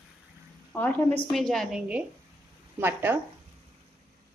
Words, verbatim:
और हम इसमें डालेंगे मटर,